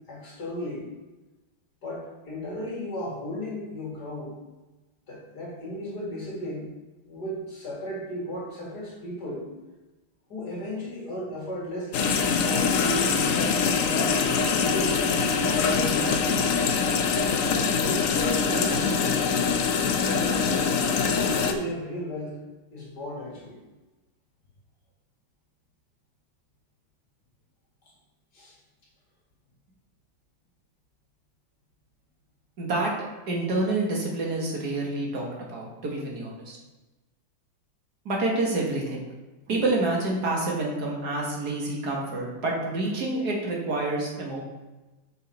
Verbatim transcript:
externally, but internally you are holding your ground. That, that invisible discipline with separate people, what separates people who eventually earn effortlessly from those who struggle quietly and slowly. That is where real wealth is born actually.